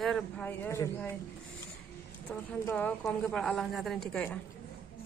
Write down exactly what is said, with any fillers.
अरे भाई अरे भाई तो खान दो कम के पर आlang जाते नहीं ठीक है।